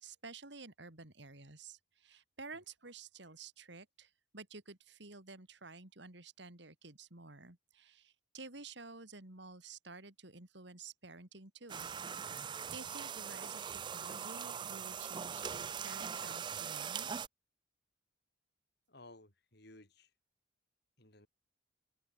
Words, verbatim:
especially in urban areas. Parents were still strict, but you could feel them trying to understand their kids more. T V shows and malls started to influence parenting too. Do you think the rise of technology really changed how parents are learning? Oh, huge. In the